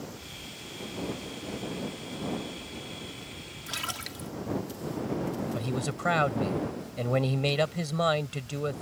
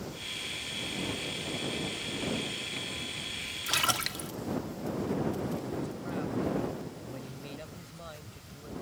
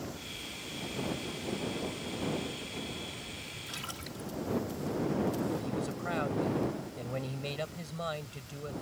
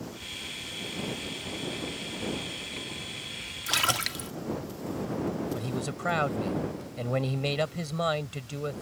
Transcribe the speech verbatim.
But he was a proud man, and when he made up his mind to do a